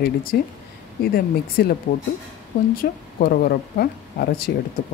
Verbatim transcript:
இடித்து இதை மிக்சியில் போட்டு கொஞ்சம் கொர கொரப்பாக அரைச்சி எடுத்துக்கணும்.